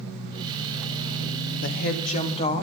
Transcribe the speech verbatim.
The head jumped off.